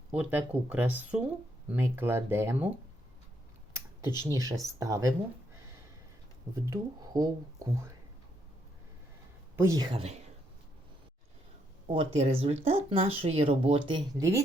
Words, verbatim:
Отаку красу ми кладемо, точніше ставимо в духовку. Поїхали! От і результат нашої роботи. Дивіться.